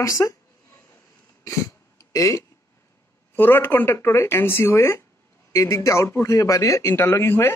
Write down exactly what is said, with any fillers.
আসছে এই forward কন্ট্যাক্টরে NC হয়ে এই দিক দিয়ে আউটপুট হয়ে বাড়িয়ে ইন্টারলকিং হয়ে